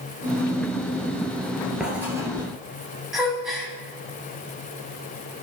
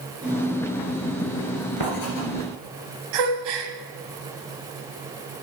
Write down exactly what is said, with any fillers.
(no speech)